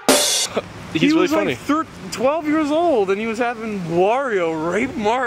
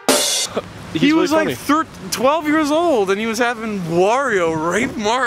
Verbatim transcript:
He's he was really like funny. twelve years old and he was having Wario rape Mario.